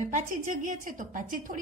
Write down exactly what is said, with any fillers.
પાછી જગ્યા છે તો પાછી થોડી